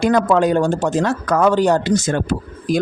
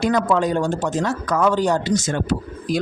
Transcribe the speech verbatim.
பட்டினப்பாளையில் வந்து பார்த்திங்கன்னா காவிரி ஆற்றின் சிறப்பு.